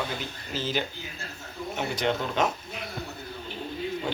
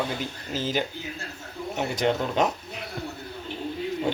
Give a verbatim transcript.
പകുതി നീര് നമുക്ക് ചേർത്ത് കൊടുക്കാം.